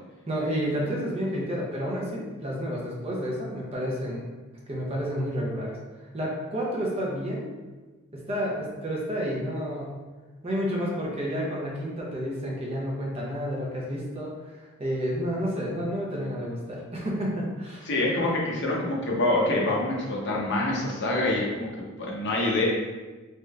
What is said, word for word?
No, y la tres es bien hateada, pero aún así, las nuevas después de esa me parecen, es que me parecen muy regulares. La cuatro está bien, está, es- pero está ahí, no, no hay mucho más porque ya con la quinta te dicen que ya no cuenta nada de lo que has visto. Eh, no, no sé, no, no me termina de gustar. Sí, es como que quisieron como que, wow, ok, vamos a explotar más esa saga y es como que pa- no hay idea